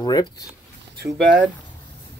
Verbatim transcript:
ripped too bad.